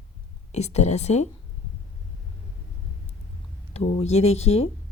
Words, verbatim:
इस तरह से। तो ये देखिए